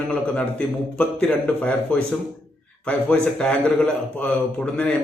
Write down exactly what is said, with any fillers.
നടത്തി മുപ്പത്തിരണ്ട് ഫയർഫോഴ്സും ഫയർഫോഴ്സ് ടാങ്കറുകൾ പൊടുന്നതിന്